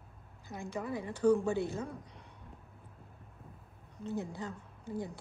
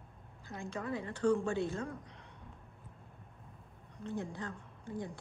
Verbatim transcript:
Hai con chó này nó thương body lắm. Nó nhìn không? Nó nhìn